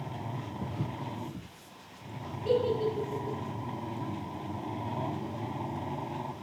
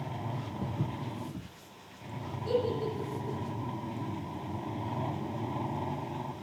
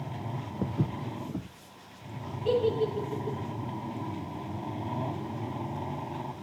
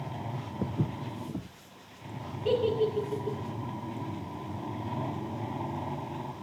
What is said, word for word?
(no speech)